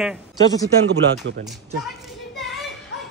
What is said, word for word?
चल सुचिता इनको बुला के पहले चल।